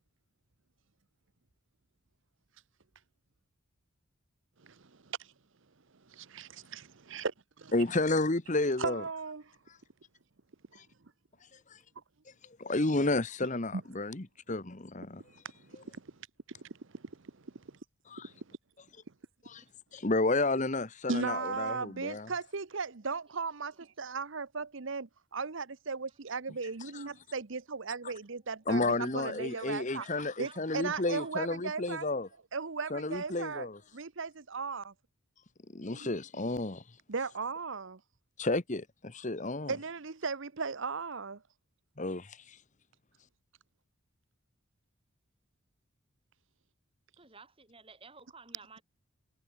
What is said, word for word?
Hey, turn the replays up. Why you in there selling out, bro? You tripping, man. Bro, why y'all in there selling nah, out without who, bitch, bro? Cause she can't. Don't call my sister out her fucking name. All you had to say was she aggravated. You didn't have to say this hoe aggravated, this, that, that. I'm already knowing. Hey, hey, hey, turn the, hey, turn the replays, turn the replays off. And whoever turn the gave replays her, off. Replays is off. Them shit's on. They're off. Check it. Them shit on. It literally said replay off. Oh. Cause y'all sitting there let that hoe call me out my